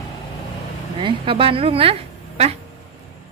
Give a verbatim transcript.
ไหนเข้าบ้านนะลูกนะไป